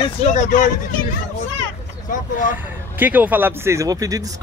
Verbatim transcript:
Esse jogador de time famoso, só coloca. O que, que eu vou falar pra vocês? Eu vou pedir desculpa.